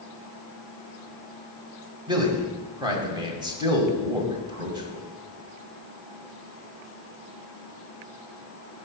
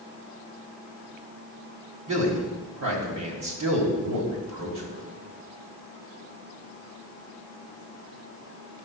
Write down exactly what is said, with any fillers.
"Billy," cried the man, still more reproachfully.